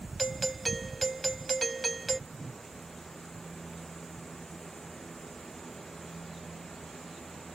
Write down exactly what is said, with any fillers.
(no speech)